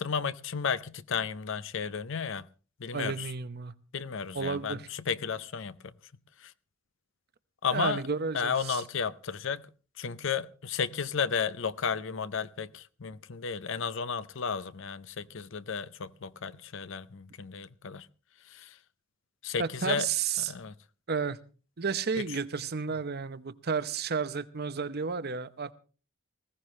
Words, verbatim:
arttırmamak için belki titanyumdan şeye dönüyor ya. Bilmiyoruz. Alüminyuma. Bilmiyoruz yani. Ben Olabilir. spekülasyon yapıyorum şu an. Yani Ama e, göreceğiz. on altı yaptıracak. Çünkü sekizle de lokal bir model pek mümkün değil. En az on altı lazım yani. sekizle de çok lokal şeyler mümkün değil bu kadar. Ya sekize ters evet. evet. Bir de şey Güç. getirsinler yani bu ters şarj etme özelliği var ya.